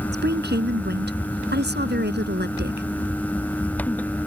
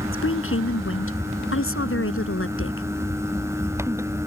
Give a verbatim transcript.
Spring came and went, and I saw very little of Dick.